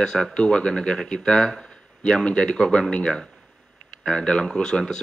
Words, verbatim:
satu warga negara kita yang menjadi korban meninggal uh, dalam kerusuhan tersebut.